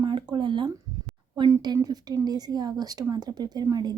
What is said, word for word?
ಮಾಡ್ಕೊಳ್ಳಲ್ಲ. ಒಂದು ten fifteen ಡೇಸಿಗೆ ಆಗೋಷ್ಟು ಮಾತ್ರ ಪ್ರಿಪೇರ್ ಮಾಡಿದ್ದೆ.